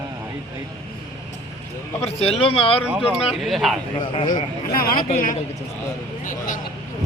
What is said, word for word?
அப்புறம் செல்வம் ஆரம்பிச்சோம்னா